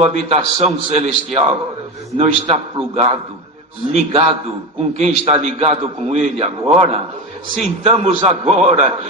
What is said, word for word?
Sua habitação celestial não está plugado, ligado com quem está ligado com Ele agora. Sintamos agora